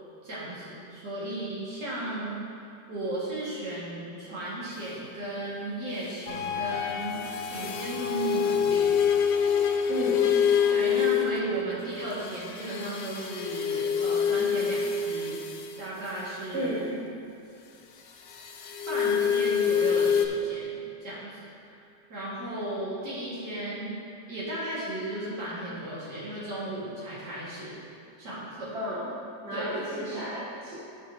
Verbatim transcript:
这样子。所以像我是选船潜跟夜潜跟水间中心潜。对，那所以我们第二天基本上就是呃三天两夜，大概是半天左右的时间这样子。然后第一天也大概其实就是半天左右的时间，因为中午才开始上课。嗯，然后一起下两次。